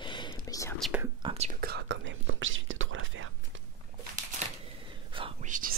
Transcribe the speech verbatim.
mais qui est un petit peu, un petit peu gras quand même, donc j'évite de trop la faire. Enfin oui, je dis